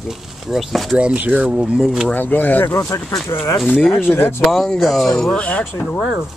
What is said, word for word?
The rest of the drums here, we'll move around. Go ahead. Yeah, go and take a picture of that. And these actually, are the bongos. A, actually, the rare.